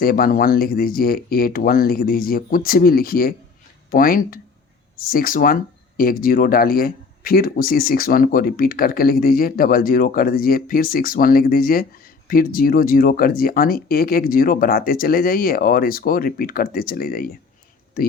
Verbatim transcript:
Seven one लिख दीजिए, eight one लिख दीजिए, कुछ भी लिखिए, पॉइंट सिक्स वन एक जीरो डालिए, फिर उसी सिक्स वन को रिपीट करके लिख दीजिए, डबल जीरो कर दीजिए, फिर सिक्स वन लिख दीजिए, फिर जीरो जीरो कर दीजिए, यानी एक एक जीरो बढ़ाते चले जाइए और इसको रिपीट करते चले जाइए। तो